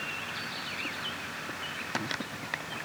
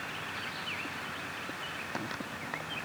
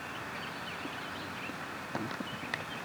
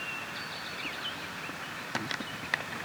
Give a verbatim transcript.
(no speech)